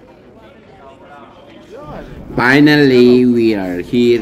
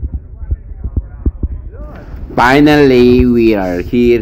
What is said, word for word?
Finally, we are here